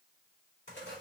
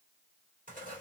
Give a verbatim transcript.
(no speech)